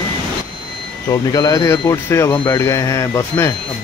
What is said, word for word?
तो अब निकल आए थे एयरपोर्ट से, अब हम बैठ गए हैं बस में। अब